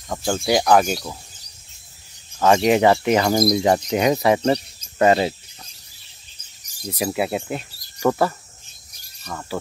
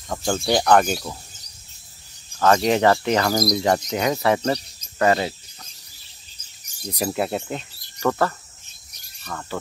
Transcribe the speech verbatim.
अब चलते हैं आगे को। आगे जाते हमें मिल जाते हैं साइड में पैरेट, जिसे हम क्या कहते हैं, तोता। हाँ तो